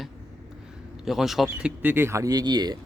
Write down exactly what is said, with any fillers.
যখন সব দিক থেকে হারিয়ে গিয়ে